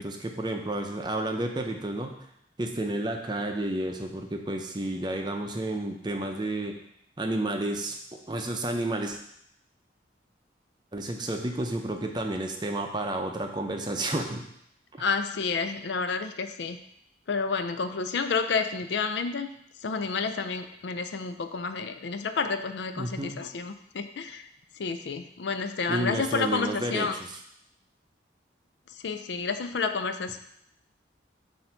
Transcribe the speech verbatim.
que, por ejemplo, a veces hablando de perritos, ¿no? Que estén en la calle y eso, porque pues si ya digamos en temas de animales, o esos animales exóticos, yo creo que también es tema para otra conversación. Así es, la verdad es que sí. Pero bueno, en conclusión, creo que definitivamente estos animales también merecen un poco más de, de nuestra parte, pues no de Ujú. concientización. Sí, sí. Bueno, Esteban, Y gracias por nuestros la mismos conversación. derechos. Sí, sí, gracias por la conversación.